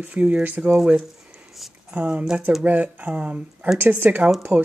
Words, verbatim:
a few years ago with, um, that's a red, um, Artistic Outpost.